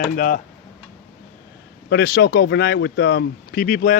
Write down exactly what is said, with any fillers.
And uh, let it soak overnight with um, P B Blast.